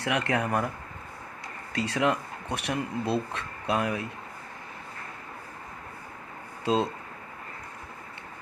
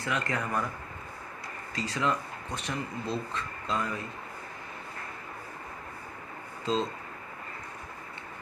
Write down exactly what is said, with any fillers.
तीसरा क्या है हमारा तीसरा क्वेश्चन, बुक कहाँ है भाई? तो